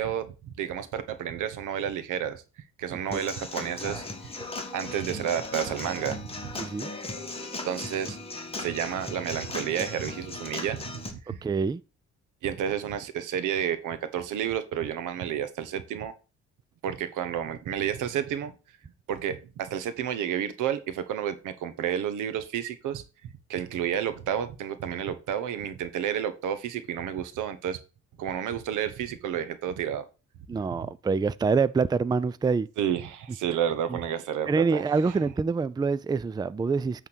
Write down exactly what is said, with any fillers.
digamos, para aprender son novelas ligeras, que son novelas japonesas antes de ser adaptadas al manga. Uh-huh. Entonces se llama La melancolía de Haruhi Suzumiya. Ok. Y entonces es una serie de como de catorce libros, pero yo nomás me leí hasta el séptimo, porque cuando me, me leí hasta el séptimo, porque hasta el séptimo llegué virtual y fue cuando me compré los libros físicos, que incluía el octavo, tengo también el octavo, y me intenté leer el octavo físico y no me gustó, entonces como no me gustó leer físico, lo dejé todo tirado. No, pero hay gastadera de plata, hermano, usted ahí. Sí, sí, la verdad, pone gastadera de plata. Algo que no entiendo, por ejemplo, es eso, o sea, vos decís